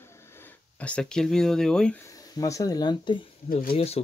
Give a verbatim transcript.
Hasta aquí el video de hoy. Más adelante les voy a subir